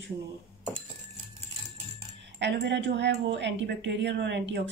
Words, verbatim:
नहीं। एलोवेरा जो है वो एंटीबैक्टीरियल और एंटीऑक्सीडेंट